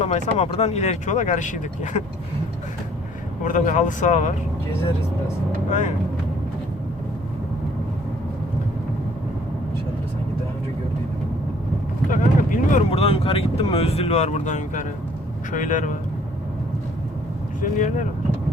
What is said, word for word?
Ama buradan ileriki yola karışıyorduk yani. Burada bir halı saha var. Gezeriz biraz. Aynen. İnşallah sanki daha önce gördüydüm. Ya kanka bilmiyorum, buradan yukarı gittim mi? Özdil var buradan yukarı. Köyler var. Güzel yerler var.